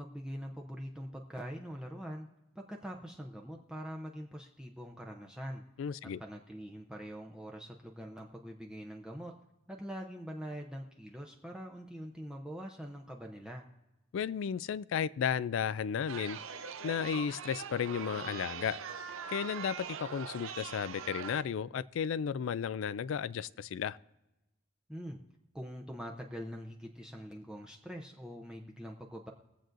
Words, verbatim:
Magbigay ng paboritong pagkain o laruan pagkatapos ng gamot para maging positibo ang karanasan Hmm, at sige. panatilihin pareho ang oras at lugar ng pagbibigay ng gamot at laging banayad ng kilos para unti-unting mabawasan ng kaba nila. Well, minsan kahit dahan-dahan namin, nai-stress pa rin yung mga alaga. Kailan dapat ipakonsulta sa veterinaryo at kailan normal lang na nag adjust pa sila? Hmm, kung tumatagal ng higit isang linggo ang stress o may biglang pagbabago